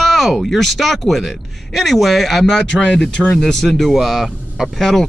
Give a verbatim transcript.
No, you're stuck with it. Anyway, I'm not trying to turn this into a, a pedal